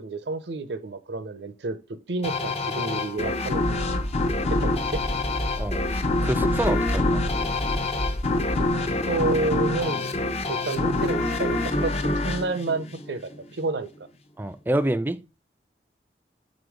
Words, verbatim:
이제 성수기 되고 막 그러면 렌트 또 뛰니까 지금 우리 예약하고 있겠다 이제. 어, 그 숙소는 어디 있었나? 숙소는 일단 호텔을 갔다 첫날만 호텔 갔다 피곤하니까. 어, 에어비앤비?